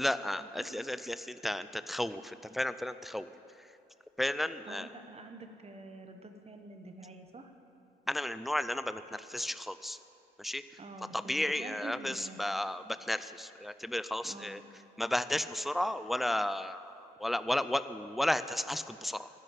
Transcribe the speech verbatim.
لا، قالت لي قالت لي قالت لي انت انت تخوف، انت فعلا فعلا تخوف فعلا. اه، آه، لا عندك آه، ردات فعل دفاعية صح؟ انا من النوع اللي انا ما بتنرفزش خالص، ماشي. اه لما فطبيعي آه، بتواجه بس ب- بتنرفز، اعتبر خلاص. اه آه، ما بهداش بسرعه، ولا ولا ولا ولا, ولا هتس- هسكت بسرعه.